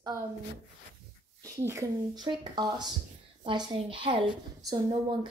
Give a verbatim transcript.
um, he can trick us by saying hell, so no one